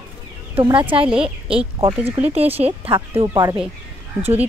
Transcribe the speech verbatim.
তোমরা চাইলে এই কটেজগুলিতে এসে থাকতেও পারবে। যদি